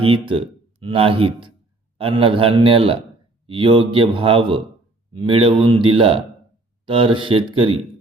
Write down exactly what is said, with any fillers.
नाहीत नाहीत अन्नधान्याला योग्य भाव मिळवून दिला तर शेतकरी